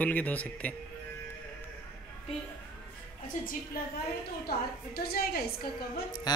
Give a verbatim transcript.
खोल के धो सकते हैं। अच्छा जिप लगा है तो उतार उतर जाएगा इसका कवर।